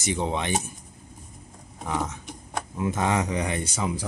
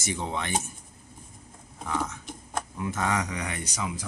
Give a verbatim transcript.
試個位啊，咁睇下佢係收唔收。